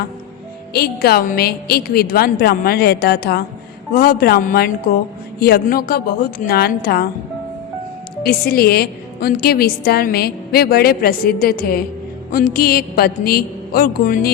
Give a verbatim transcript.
एक गांव में एक विद्वान ब्राह्मण रहता था। वह ब्राह्मण को यज्ञों का बहुत ज्ञान था, इसलिए उनके विस्तार में वे बड़े प्रसिद्ध थे। उनकी एक पत्नी और गुणी